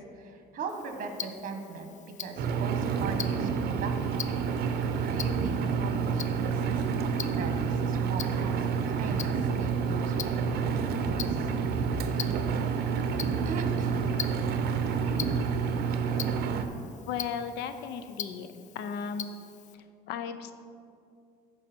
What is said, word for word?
help prevent resentment because both parties feel valued. Creating a mutual system prevents small complaints being used to Well, definitely. Um, I've